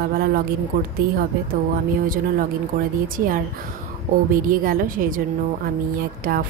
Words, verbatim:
সকালবেলা log in করতেই হবে, তো আমি ওই জন্য লগ ইন করে দিয়েছি। আর ও বেরিয়ে গেল, সেই জন্য আমি একটা